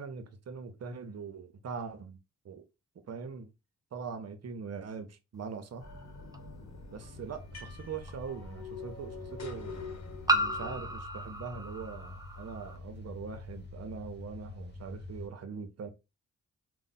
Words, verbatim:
ان كريستيانو مجتهد وتعب و- وفاهم، طلع ميتين ويعني مش بمعنى صح. بس لا، شخصيته وحشة أوي يعني، شخصيته شخصيته مش عارف، مش بحبها، اللي هو أنا أفضل واحد، أنا وأنا ومش عارف إيه، وراح أجيب التاني.